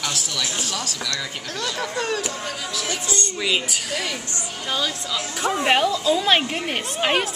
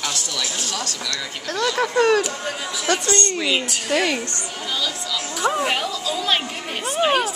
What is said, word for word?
I was still like, this is awesome. Now I gotta keep it. I like our food. That's sweet. Thanks. That looks awesome. Carvel? Oh my goodness. I used